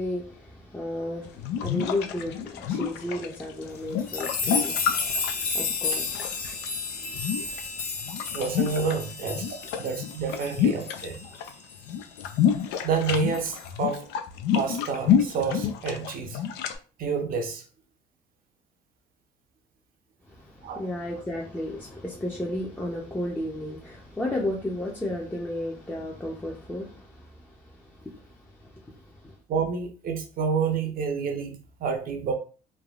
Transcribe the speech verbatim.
uh, really good, cheesy lasagna made from scratch, of course. Lasagna, yes, that's definitely up there. The layers of pasta, sauce, and cheese, pure bliss. Yeah, exactly. es- Especially on a cold evening. What about you? What's your ultimate uh, comfort food? For me, it's probably a really hearty bowl